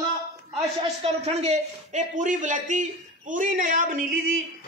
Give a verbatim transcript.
अश अश कर उठणगे। ये पूरी वलैती पूरी नायाब नीली दी